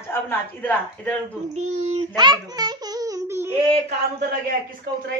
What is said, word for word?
अब नाच, इधर आ, इधर तू। ए कान उधर रह गया, किसका उतरा?